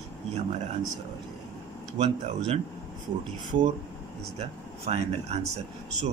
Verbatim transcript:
ये हमारा आंसर हो जाएगा one thousand forty four is the final answer. So